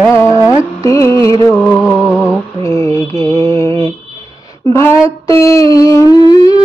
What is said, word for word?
भक्ति रूपेगे भक्ति